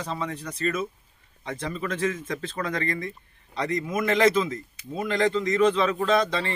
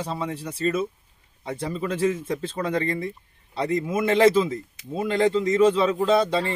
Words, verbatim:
సంబంధించిన సీడు అది జమ్మికుంట నుంచి తెప్పించుకోవడం జరిగింది. అది మూడు నెలలు అవుతుంది మూడు నెలలు అవుతుంది ఈ రోజు వరకు కూడా దాని